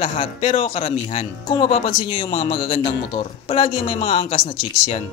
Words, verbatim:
lahat pero karamihan. Kung mapapansin nyo yung mga magagandang motor, palagi may mga angkas na chicks yan.